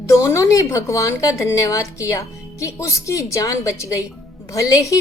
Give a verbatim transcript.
दोनों ने भगवान का धन्यवाद किया कि उसकी जान बच गई। भले ही